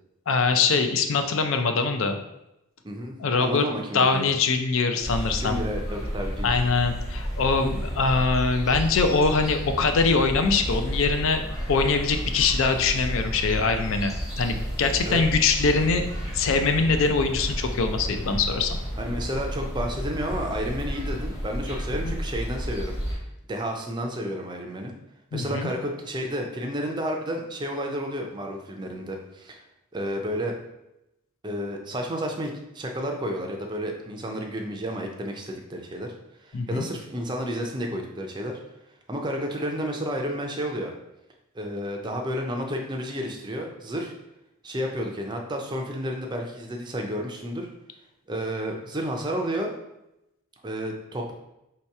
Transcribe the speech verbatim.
Eee, şey, ismini hatırlamıyorum adamın da. Hı hı. Robert Downey Junior sanırsam. Junior evet, Robert Downey Junior Aynen. O, aaa, bence o, hani, o kadar iyi oynamış ki onun yerine oynayabilecek bir kişi daha düşünemiyorum şeyi, Iron Man'i. Hani, gerçekten Evet. güçlerini sevmemin nedeni oyuncusunun çok iyi olmasıydı bana sorarsan. Hani mesela çok bahsedilmiyor ama Iron Man'i iyi dedin. Ben de çok severim çünkü şeyden seviyorum. Dehasından seviyorum Iron Man'i. Hı Mesela hı. karikat şeyde filmlerinde harbiden şey olaylar oluyor Marvel filmlerinde. Ee, böyle e, saçma saçma şakalar koyuyorlar ya da böyle insanların gülmeyeceği ama eklemek istedikleri şeyler. Hı Ya da hı. sırf insanlar izlesin diye koydukları şeyler. Ama karikatürlerinde mesela Iron Man şey oluyor. e, daha böyle nanoteknoloji geliştiriyor. Zırh şey yapıyorduk yani. Hatta son filmlerinde belki izlediysen görmüşsündür. E, zırh hasar alıyor. E, top